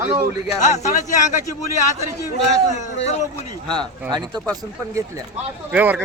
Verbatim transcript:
बोली सणाची अंगाची बोली आजारीची सर्व बोली हा आणि तपासून पण घेतल्या व्यवहार